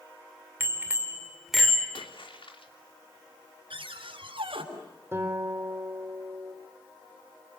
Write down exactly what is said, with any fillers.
(no speech)